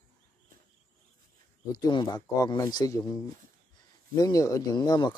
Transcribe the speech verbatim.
Nói chung bà con nên sử dụng, nếu như ở những mà